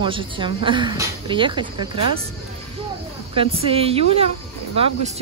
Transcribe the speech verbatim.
Можете приехать как раз в конце июля, в августе.